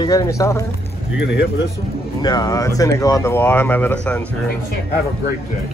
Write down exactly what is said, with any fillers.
You got him yourself, man? You gonna hit with this one? No, it's okay. Gonna go on the wall. My little sensor. Have a great day.